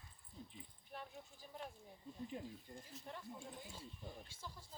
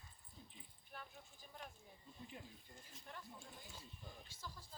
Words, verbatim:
Myślałam, że pójdziemy razem. Jak no pójdziemy już teraz. Już teraz możemy iść? Wiesz co, chodź na